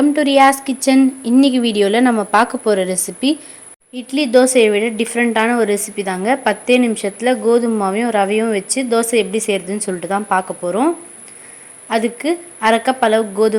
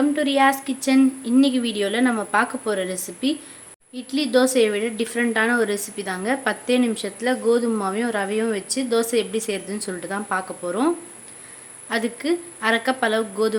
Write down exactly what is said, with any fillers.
Welcome to Riyaz kitchen. இன்றைக்கி வீடியோவில் நம்ம பார்க்க போகிற ரெசிபி இட்லி தோசையை விட டிஃப்ரெண்ட்டான ஒரு ரெசிபி தாங்க. பத்தே நிமிஷத்தில் கோதுமை மாவையும் ரவையும் வச்சு தோசை எப்படி செய்கிறதுன்னு சொல்லிட்டு தான் பார்க்க போகிறோம். அதுக்கு அரை கப் அளவு கோதுமை